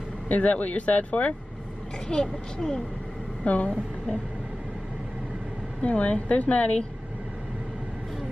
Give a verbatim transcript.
Is that what you're sad for? Oh, okay. Anyway, there's Maddie.